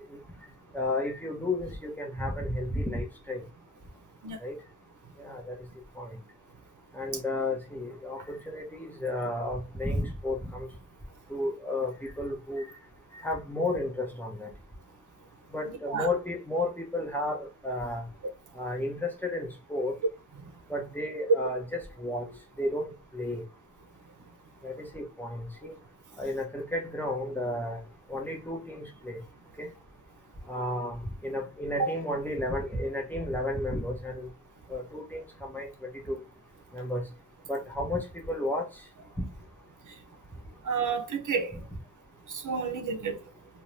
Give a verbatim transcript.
Uh, if you do this, you can have a healthy lifestyle, Yeah. right? Yeah, that is the point. And uh, see, the opportunities uh, of playing sport comes to uh, people who have more interest on that. But uh, Yeah. more pe- more people are uh, uh, interested in sport, but they uh, just watch. They don't play. That is the point. See, uh, in a cricket ground, uh, only two teams play. Okay, uh, in a in a team only eleven, in a team eleven members, and uh, two teams combined twenty-two members. But how much people watch? Uh, cricket. So only cricket.